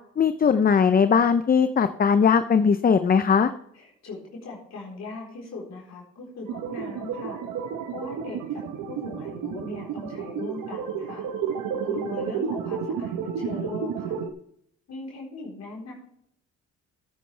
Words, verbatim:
มีจุดไหนในบ้านที่จัดการยากเป็นพิเศษไหมคะ? จุดที่จัดการยากที่สุดนะคะ ก็คือห้องน้ำค่ะ เพราะว่าเด็กกับผู้สูงอายุเนี่ยต้องใช้ร่วมกันค่ะ กลัวเรื่องของความสะอาดเป็นเชื้อโรคค่ะ มีเทคนิคแนะนำ